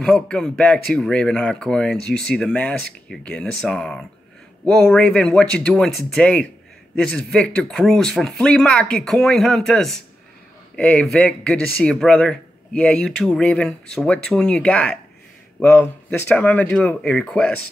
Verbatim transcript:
Welcome back to Ravenhawk Coins. You see the mask, you're getting a song. Whoa, Raven, what you doing today? This is Victor Cruz from Flea Market Coin Hunters. Hey, Vic, good to see you, brother. Yeah, you too, Raven. So what tune you got? Well, this time I'm going to do a request.